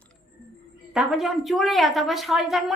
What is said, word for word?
তারপর যখন চলে যায় তারপর সারা জীবন